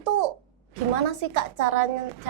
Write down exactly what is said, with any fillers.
Itu gimana sih Kak caranya